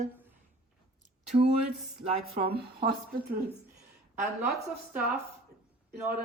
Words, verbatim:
tools like from hospitals and lots of stuff in order